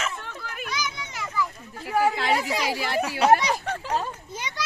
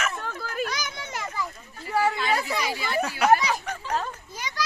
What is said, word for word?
काली दिसाई आती है।